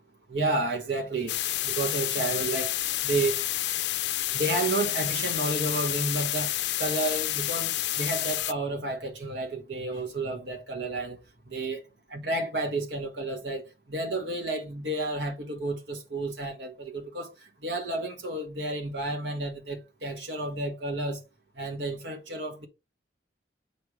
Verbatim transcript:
Yeah, exactly. Because a child like they they have not efficient knowledge about things, but the color, because they have that power of eye catching, like they also love that color and they attract by these kind of colors, that they're the way like they are happy to go to the schools and that particular, because they are loving so their environment and the texture of their colors and the infrastructure of the